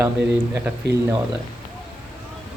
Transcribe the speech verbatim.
গ্রামের একটা ফিল নেওয়া যায়।